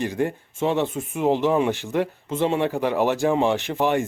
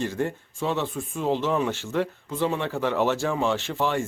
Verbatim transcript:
girdi. Sonra da suçsuz olduğu anlaşıldı. Bu zamana kadar alacağı maaşı faiz